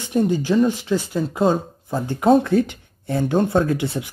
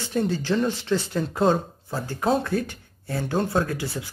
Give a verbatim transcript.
in the general stress strain curve for the concrete, and don't forget to subscribe.